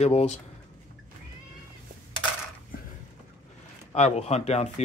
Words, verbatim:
I will hunt down field.